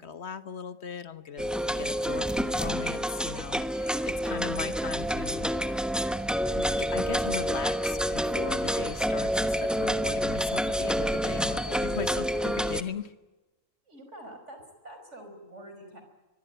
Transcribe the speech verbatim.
gonna laugh a little bit. I'm gonna get a chance, you know, it's kind of my time to, I guess, relax before the day starts instead of like myself at the beginning. You got that's that's a worthy